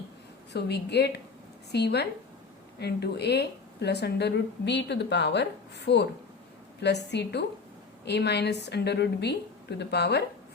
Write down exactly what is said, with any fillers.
So we get C one into A plus under root B to the power four plus C two A minus under root B to the power